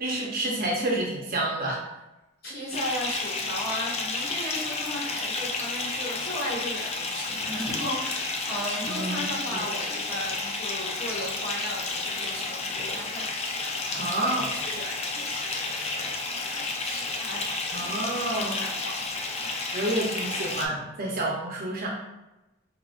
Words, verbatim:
就是吃起来确实挺香的。披萨呀、薯条啊，可能这些说他们还是他们就就爱这点东西。然后，嗯，中餐的话，我一般就做的花样其实就小吃大菜。啊。哦，我也挺喜欢，在小红书上。